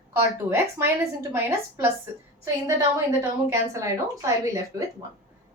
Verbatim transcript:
cot two x minus into minus plus. So இந்த term இந்த term cancel ஆயிடும். So I will be left with one.